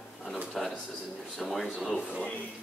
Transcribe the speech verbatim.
I know Titus is in here somewhere. He's a little fella.